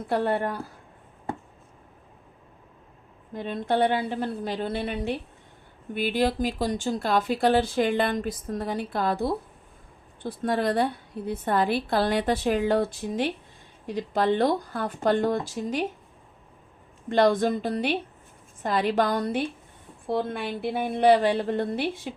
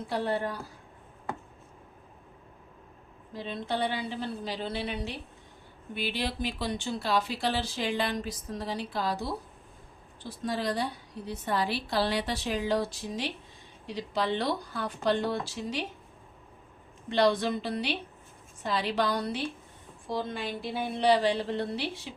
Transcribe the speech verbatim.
కలరా, maroon colour అంటే మనకి మెరూనేనండి. వీడియోకి మీకు కొంచెం కాఫీ కలర్ షేడ్లా అనిపిస్తుంది కానీ కాదు. చూస్తున్నారు కదా, ఇది సారీ కల్నేత షేడ్లో వచ్చింది. ఇది పళ్ళు, హాఫ్ పళ్ళు వచ్చింది, బ్లౌజ్ ఉంటుంది. సారీ బాగుంది. ఫోర్ నైంటీ నైన్లో అవైలబుల్ ఉంది.